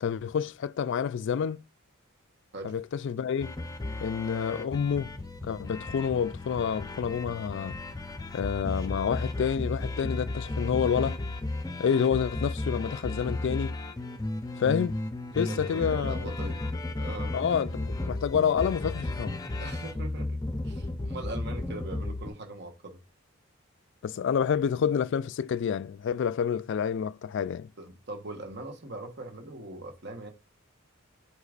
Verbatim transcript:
فبيخش في حتة معينة في الزمن. حلو. فبيكتشف بقى ايه، ان امه كانت بتخونه بتخونه بتخون ابوه مع آه، مع واحد تاني. الواحد تاني ده اكتشف ان هو الولد ايه اللي هو ده نفسه لما دخل زمن تاني. فاهم؟ قصة كده. لخبطة دي. اه. اه انت محتاج ورقة وقلم وفاكر تفهمه. هما الألمان كده بيعملوا كل حاجة معقدة. بس انا بحب تاخدني الافلام في السكة دي، يعني بحب الافلام الخيال العلمي اكتر حاجة يعني. طب والألمان أصلا بيعرفوا يعملوا أفلام يعني؟